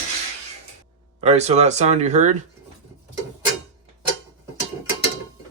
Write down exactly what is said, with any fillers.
All right, so that sound you heard,